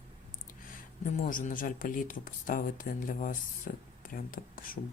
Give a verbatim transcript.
Не можу, на жаль, палітру поставити для вас, прям так, щоб